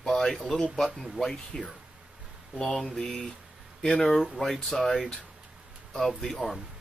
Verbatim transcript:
by a little button right here along the inner right side of the arm.